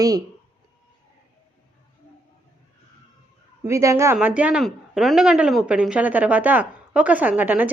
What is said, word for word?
విధంగా మధ్యాహ్నం రెండు గంటల ముప్పై నిమిషాల తర్వాత ఒక సంఘటన